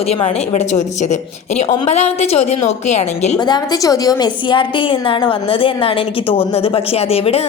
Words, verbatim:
ചോദ്യമാണ് ഇവിടെ ചോദിച്ചത്. ഇനി ഒമ്പതാമത്തെ ചോദ്യം നോക്കുകയാണെങ്കിൽ ഒമ്പതാമത്തെ ചോദ്യവും എസ് സി ആർ ടിയിൽ നിന്നാണ് വന്നത് എന്നാണ് എനിക്ക് തോന്നുന്നത്. പക്ഷെ അത് എവിടെ